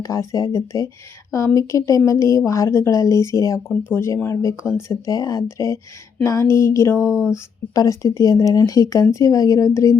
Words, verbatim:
ಆಸೆ ಆಗುತ್ತೆ. ಮಿಕ್ಕಿದ ಟೈಮಲ್ಲಿ ವಾರಗಳಲ್ಲಿ ಸೀರೆ ಹಾಕ್ಕೊಂಡು ಪೂಜೆ ಮಾಡಬೇಕು ಅನಿಸುತ್ತೆ. ಆದರೆ ನಾನು ಈಗಿರೋ ಪರಿಸ್ಥಿತಿ ಅಂದರೆ ನಾನು ಈಗ ಕನ್ಸೀವ್ ಆಗಿರೋದ್ರಿಂದ